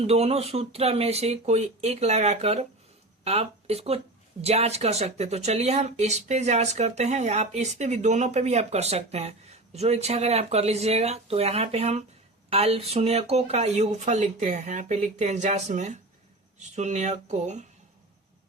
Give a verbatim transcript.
दोनों सूत्र में से कोई एक लगाकर आप इसको जांच कर सकते हैं। तो चलिए हम इस पे जांच करते हैं, या आप इस पे भी, दोनों पे भी आप कर सकते हैं, जो इच्छा करे आप कर लीजिएगा। तो यहाँ पे हम आल शून्यकों का योगफल लिखते हैं। यहाँ पे लिखते हैं जांच में शून्यकों